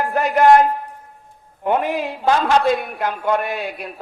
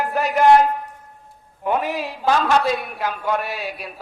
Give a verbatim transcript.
জায়গায় উনি বাম হাতের ইনকাম করে, কিন্তু